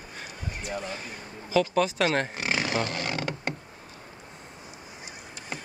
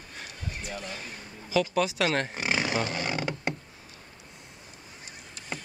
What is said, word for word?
Hoppas den är. Ja.